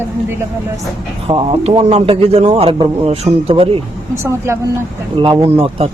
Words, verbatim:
আলহামদুলিল্লাহ ভালো আছি। হ্যাঁ, তোমার নামটা কি জানো আরেকবার শুনতে পারি? লাবণ্য আক্তার। লাবণ্য আক্তার।